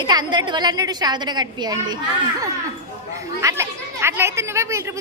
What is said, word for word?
అయితే అందరు twelve hundred శ్రావతుడే కట్టియండి. అట్లా అట్లయితే నువ్వే ఫిల్టర్